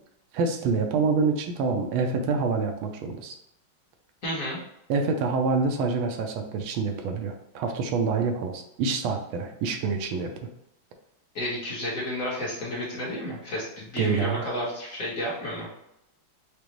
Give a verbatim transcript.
Testini yapamadığın için tamam mı? E F T havale yapmak zorundasın. Hı hı. E F T havalede sadece mesai saatleri içinde yapılabiliyor. Hafta sonu dahil yapamazsın. İş saatleri, iş günü içinde yapılıyor. E, iki yüz elli bin lira Fest'in limitine değil mi? Fest bir Değil milyon abi. kadar şey yapmıyor mu?